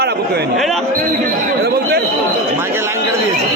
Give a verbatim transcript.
এটা বলতে মাইকে লাইন কেটে দিয়েছে।